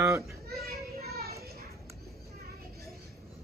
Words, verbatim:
out.